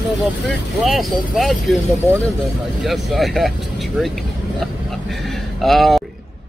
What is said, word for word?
Of a big glass of vodka in the morning, then I guess I have to drink. uh,